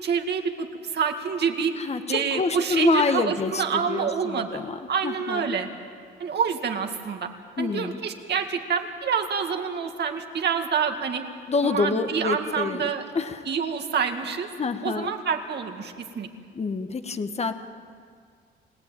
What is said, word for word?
Çevreye bir bakıp sakince bir, Ha, çok eee, o şehrin koşturmayla havasını geçti alma diyorsun o olmadı. zaman. Hı Aynen hı. öyle. Hani, o yüzden aslında. Hani, diyorum ki Hımm. keşke gerçekten biraz daha zaman olsaymış, biraz daha, hani, Dolu dolu maddi bekleyelim. anlamda iyi olsaymışız, Hı o hı. zaman farklı olurmuş kesinlikle. Imm, peki şimdi sen